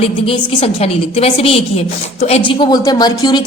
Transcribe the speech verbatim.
लिख देंगे, इसकी संख्या नहीं लिखते, वैसे भी एक ही है। तो Hg को बोलते हैं मर्क्यूरिक